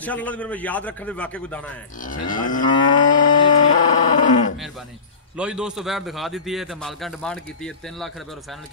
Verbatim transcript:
इंशाअल्लाह मेरे याद रखने दे वाकई कोई दाना है। मेहरबानी। लो जी दोस्तों वैट दिखा दी है, मालका डिमांड की है तीन लाख रुपये फाइनल